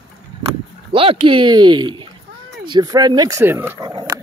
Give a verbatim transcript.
Lucky! It's your friend Nixon.